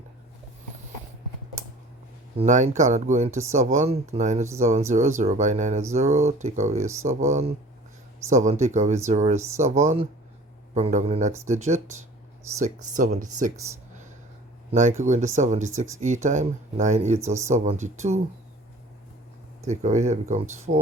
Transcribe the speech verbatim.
nine cannot go into seven. nine into seven, zero. zero by nine is zero. Take away seven. seven take away zero is seven. Bring down the next digit. six. seventy-six. nine could go into seventy-six eight times. nine eights are seventy-two. Take away here becomes four.